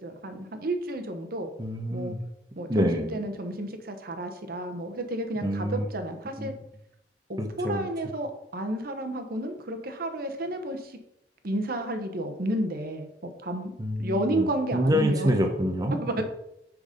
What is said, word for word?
저 한 한 일 주일 정도 뭐 음. 뭐 네. "점심때는 점심 식사 잘하시라." 뭐 그게 되게 그냥 음. 가볍잖아요. 사실 그렇죠, 그렇죠. 오프라인에서 안 사람하고는 그렇게 하루에 세네 번씩 인사할 일이 없는데 뭐 반 연인 음. 관계 굉장히 아니에요. 친해졌군요. 맞